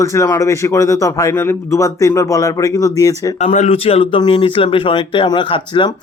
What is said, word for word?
বলছিলাম আরো বেশি করে দেবো, তো ফাইনালি দুবার তিনবার বলার পরে কিন্তু দিয়েছে। আমরা লুচি আলুর দম নিয়ে নিয়েছিলাম বেশ অনেকটাই, আমরা খাচ্ছিলাম।